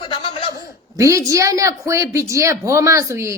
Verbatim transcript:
ဘီဂျီအမ်နဲ့ခွေးဘီဂျီအမ်ဘောမဆိုရင်